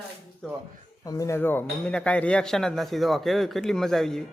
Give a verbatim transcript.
તો મમ્મીને જો મમ્મીને કાંઈ રિએક્શન જ નથી. જો કેવી કેટલી મજા આવી ગઈ.